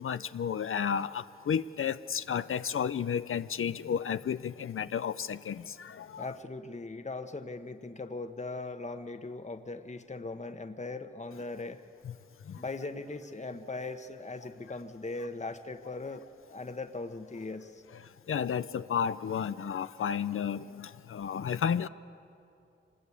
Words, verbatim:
Much more. Uh, a quick text, uh, text or email can change or everything in matter of seconds. Absolutely. It also made me think about the long native of the Eastern Roman Empire on the Re- Byzantine empires as it becomes they lasted for uh, another thousand years. Yeah, that's the part one. Uh, find uh, uh, I find